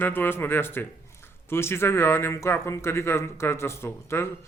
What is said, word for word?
कृष्ण तुळसमध्ये असते. तुळशीचा विवाह नेमका आपण कधी कर करत असतो तर